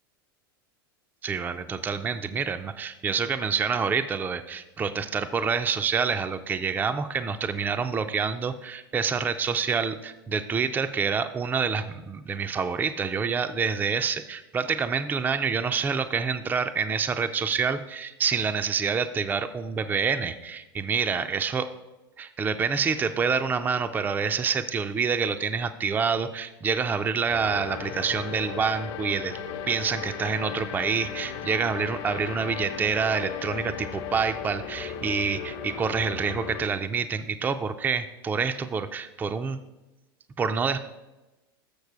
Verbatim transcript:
Sí, vale, totalmente. Y mira, ma- y eso que mencionas ahorita, lo de protestar por redes sociales, a lo que llegamos que nos terminaron bloqueando esa red social de Twitter, que era una de las de mis favoritas. Yo ya desde ese prácticamente un año, yo no sé lo que es entrar en esa red social sin la necesidad de activar un V P N. Y mira, eso el V P N sí te puede dar una mano, pero a veces se te olvida que lo tienes activado, llegas a abrir la, la aplicación del banco y de- piensan que estás en otro país, llegas a abrir, a abrir una billetera electrónica tipo PayPal y, y corres el riesgo que te la limiten. ¿Y todo por qué? Por esto, por, por un, por no, des-